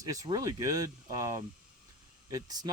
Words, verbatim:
it's really good. Um, it's not